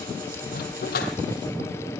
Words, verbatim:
(no speech)